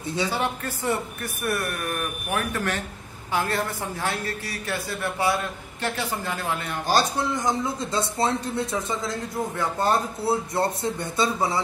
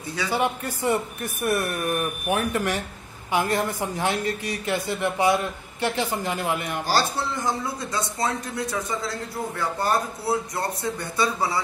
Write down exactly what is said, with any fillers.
Sir आप किस किस पॉइंट में आगे हमें समझाएंगे कि कैसे व्यापार, क्या क्या समझाने वाले हैं आप? आजकल हम लोग दस पॉइंट में चर्चा करेंगे जो व्यापार को जॉब से बेहतर बना